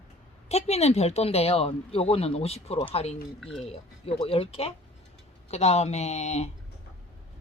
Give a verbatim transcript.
택배는 별도인데요. 요거는 오십 퍼센트 할인이에요. 요거 열 개. 그 다음에